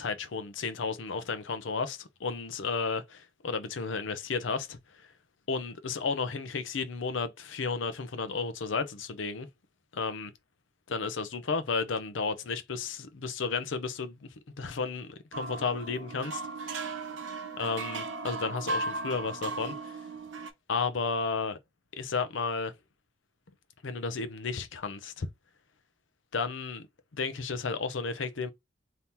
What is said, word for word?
halt schon zehntausend auf deinem Konto hast und äh, oder beziehungsweise investiert hast und es auch noch hinkriegst, jeden Monat vierhundert, fünfhundert Euro zur Seite zu legen, ähm, dann ist das super, weil dann dauert es nicht bis, bis zur Rente, bis du davon komfortabel leben kannst. Ähm, also dann hast du auch schon früher was davon. Aber ich sag mal, wenn du das eben nicht kannst, dann denke ich, ist halt auch so ein Effekt, den